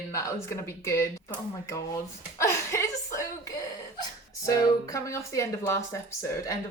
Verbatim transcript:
and that was gonna be good, but oh my god, it's so good. So um, coming off the end of last episode, end of